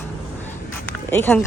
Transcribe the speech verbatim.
এখানকার